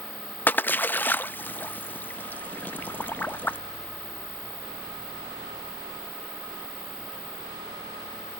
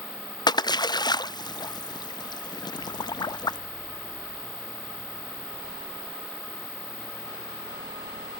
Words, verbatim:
(no speech)